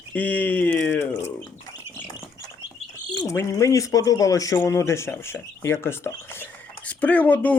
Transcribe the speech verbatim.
І ну, мені, мені сподобалось, що воно дешевше. Якось так. З приводу